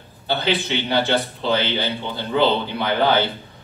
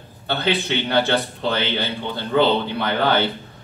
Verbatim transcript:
uh, history not just play an important role in my life,